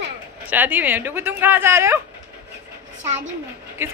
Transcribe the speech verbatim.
शादी में? डुगु तुम कहाँ जा रहे हो? शादी में। किस